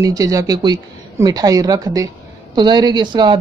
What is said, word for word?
नीचे जाके कोई मिठाई रख दे तो ज़ाहिर है कि इसका